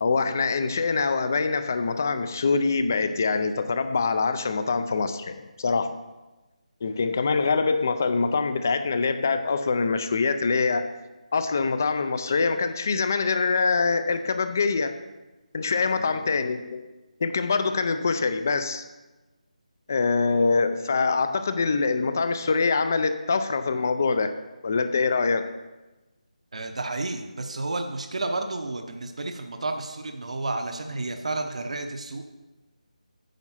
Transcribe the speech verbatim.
هو احنا ان شئنا وابينا فالمطاعم السوري بقت يعني تتربع على عرش المطاعم في مصر يعني بصراحه. يمكن كمان غلبت مط- المطاعم بتاعتنا اللي هي بتاعت اصلا المشويات، اللي هي اصل المطاعم المصريه. ما كانش في زمان غير آه، الكبابجيه، ما كانش في اي مطعم تاني. يمكن برضو كان الكشري بس. آه، فاعتقد ال- المطاعم السوريه عملت طفره في الموضوع ده، ولا انت ايه رايك؟ آه، ده حقيقي، بس هو المشكله برضو بالنسبه لي في المطاعم السوري ان هو علشان هي فعلا غرقت السوق.